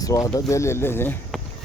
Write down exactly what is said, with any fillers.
स्वागत है, ले ले हैं।